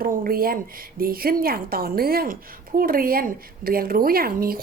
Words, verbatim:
โรงเรียนดีขึ้นอย่างต่อเนื่องผู้เรียนเรียนรู้อย่างมี